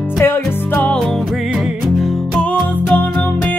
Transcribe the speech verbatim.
Tell your story.